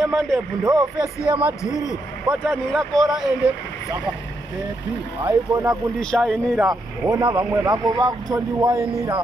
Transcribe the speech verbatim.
Mandebvu ndo fesi yemadhiri kwatanhira kora ende saka haikona kundishainira ona vamwe vako vakutondiwainira.